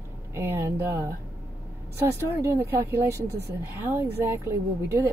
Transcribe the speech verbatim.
And uh, so I started doing the calculations and said, how exactly will we do that?